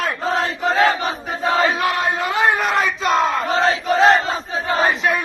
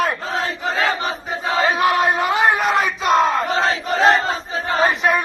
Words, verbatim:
লড়াই করে বাঁচতে চাই, লড়াই লড়াই লড়াই চাই, লড়াই করে বাঁচতে চাই।